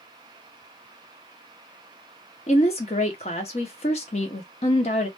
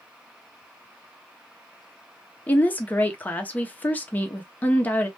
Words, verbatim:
In this great class, we first meet with undoubted